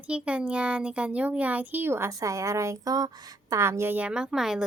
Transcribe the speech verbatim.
ที่การงาน ในการโยกย้ายที่อยู่อาศัยอะไรก็ตามเยอะแยะมากมายเลย